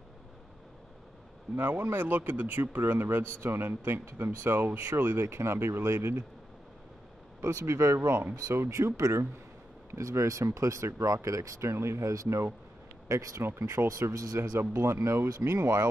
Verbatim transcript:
Now one may look at the Jupiter and the Redstone and think to themselves, surely they cannot be related. But this would be very wrong. So Jupiter is a very simplistic rocket externally. It has no external control surfaces. It has a blunt nose. Meanwhile,